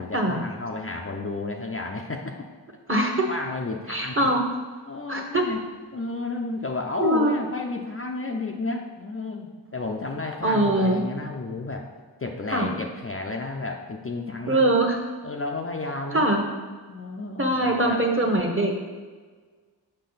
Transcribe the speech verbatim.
มันจะมุ่งเข้าไปหาคนดูในทั้งอย่างนี้มากไม่มีทางเออเออแล้วมันก็ว่าเอ้าไม่มีทางเนี่ยเด็กเนี่ยแต่ผมจำได้ภาพอะไรอย่างเงี้ยนะโอ้โหแบบเจ็บแรงเจ็บแขนเลยนะแบบจริงจังเออเออเราก็พยายามค่ะใช่ตอนเป็นสมัยเด็ก